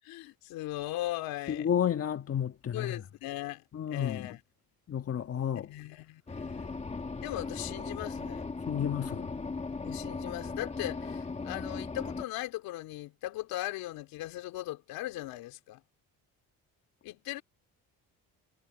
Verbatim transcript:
すごすい。ごいなと思ってね。すごいですね。うん。えだから、ああ、えでも私信じますね。信じます。信じます。だって、あの、行ったことないところに行ったことあるような気がすることってあるじゃないですか。行ってる